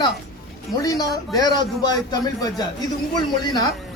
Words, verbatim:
மொழினா தேரா Dubai Tamil பஜார். இது உங்கள் மொழினா